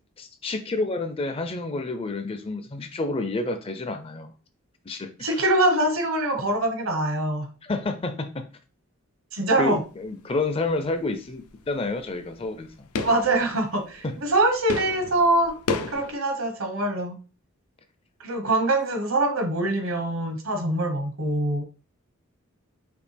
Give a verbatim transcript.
십 킬로미터 가는데 한 시간 걸리고 이런 게 좀 상식적으로 이해가 되질 않아요. 사실. 십 킬로미터 가서 한 시간 걸리면 걸어가는 게 나아요. 진짜로. 그, 그런 삶을 살고 있, 있잖아요, 저희가 서울에서. 맞아요. 근데 서울 시내에서 그렇긴 하죠, 정말로. 그리고 관광지도 사람들 몰리면 차 정말 많고.